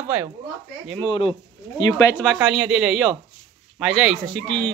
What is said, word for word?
Rafael? Demorou. E o pet vacalinha dele aí, ó. Mas é isso, achei que